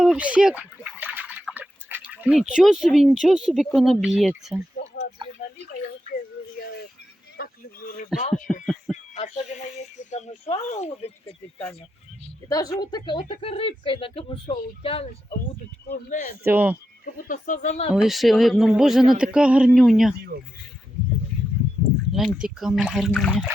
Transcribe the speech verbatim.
Взагалі, нічого собі, нічого собі, як вона б'ється. Так люблю рибалку, особенно если камышовая удочка тянешь. И даже вот такая, вот такая рыбка на камышову тянешь, а удочку не. Все. Как будто сазана. Лишили, ну боже, вона така гарнюня. Гляньте, яка вона гарнюня.